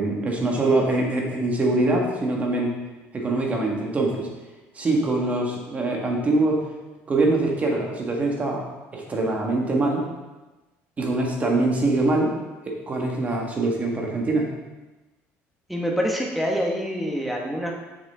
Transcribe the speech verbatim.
es no solo en inseguridad, sino también económicamente. Entonces, sí, con los eh, antiguos gobiernos de izquierda la situación estaba extremadamente mal y con este también sigue mal. ¿Cuál es la solución para Argentina? Y me parece que hay ahí algunas